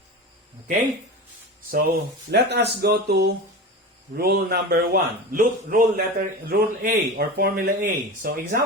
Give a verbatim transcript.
Okay? So, let us go to rule number one. Rule letter, rule A or formula A. So, example